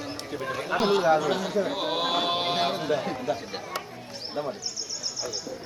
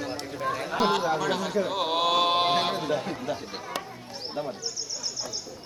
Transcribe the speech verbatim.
కాదు